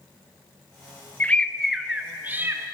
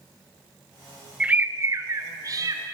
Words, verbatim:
(no speech)